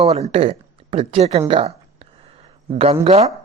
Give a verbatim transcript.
చేసుకోవాలంటే ప్రత్యేకంగా గంగా